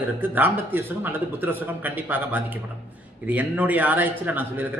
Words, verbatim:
தாம்பத்திய சுகம் அல்லது புத்திர சுகம் கண்டிப்பாக பாதிக்கப்படும். இது என்னுடைய ஆராய்ச்சியில் நான் சொல்லியிருக்கிறேன்.